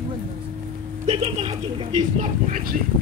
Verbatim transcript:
They don't know how to. It's not magic.